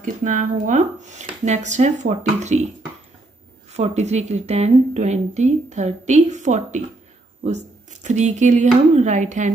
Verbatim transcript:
कितना हुआ, नेक्स्ट है फोर्टी थ्री, फोर्टी थ्री के लिए टेन, ट्वेंटी, थर्टी, फोर्टी। उस थ्री के लिए हम राइट हैंड